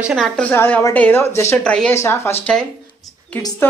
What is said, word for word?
actors కాదు కాబట్టి ఏదో జస్ట్ ట్రై చేసా ఫస్ట్ టైం కిడ్స్ తో